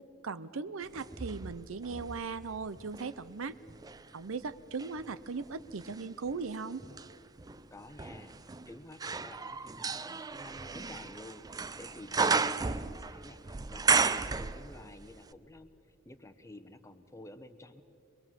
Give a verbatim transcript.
Còn trứng hóa thạch thì mình chỉ nghe qua thôi, chưa thấy tận mắt. Không biết á, trứng hóa thạch có giúp ích gì cho nghiên cứu vậy không? Có nha, trứng hóa thạch rất là luôn để tùy chọn những loài như là khủng long, nhất là khi mà nó còn phôi ở bên trong.